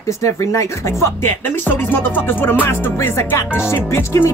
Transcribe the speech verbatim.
this every night. Like fuck that, let me show these motherfuckers what a monster is. I got this shit, bitch, give me